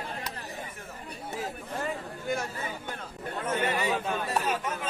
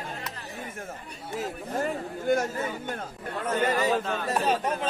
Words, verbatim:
对，对了，对，明白了。